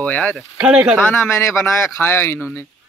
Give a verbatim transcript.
यार खड़े खड़े खाना मैंने बनाया, खाया इन्होंने।